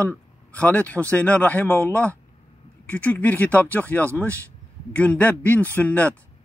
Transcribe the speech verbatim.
Halid Hüseyin'e rahimahullah küçük bir kitapçık yazmış. Günde bin sünnet.